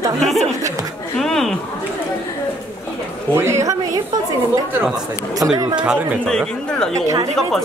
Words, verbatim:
음. 보이? 화면 예뻐지는데? 아, 근데 이거 갸름해서요? 근데 이게 힘들다. 이거 어디가 빠져?